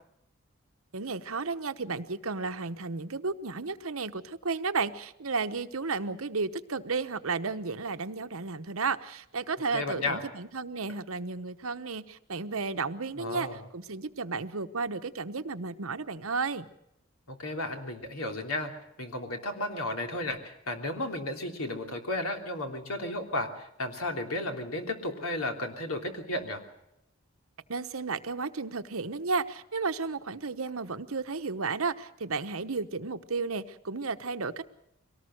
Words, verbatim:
Những ngày khó đó nha thì bạn chỉ cần là hoàn thành những cái bước nhỏ nhất thôi nè của thói quen đó bạn, như là ghi chú lại một cái điều tích cực đi hoặc là đơn giản là đánh dấu đã làm thôi đó. Bạn có thể là Ok bạn tự thưởng cho nha. bản thân nè hoặc là nhờ người thân nè, bạn về động viên đó nha, Ờ. cũng sẽ giúp cho bạn vượt qua được cái cảm giác mà mệt mỏi đó bạn ơi. OK bạn, mình đã hiểu rồi nha. Mình có một cái thắc mắc nhỏ này thôi này, là nếu mà mình đã duy trì được một thói quen á, nhưng mà mình chưa thấy hiệu quả, làm sao để biết là mình nên tiếp tục hay là cần thay đổi cách thực hiện nhỉ? Bạn nên xem lại cái quá trình thực hiện đó nha. Nếu mà sau một khoảng thời gian mà vẫn chưa thấy hiệu quả đó thì bạn hãy điều chỉnh mục tiêu nè, cũng như là thay đổi cách